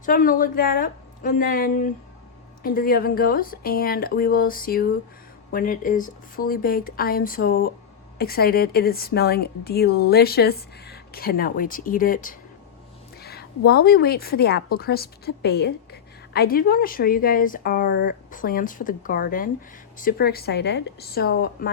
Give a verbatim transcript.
So I'm gonna look that up and then into the oven goes, and we will see you when it is fully baked. I am so excited. It is smelling delicious. Cannot wait to eat it. While we wait for the apple crisp to bake, I did want to show you guys our plans for the garden. Super excited. So my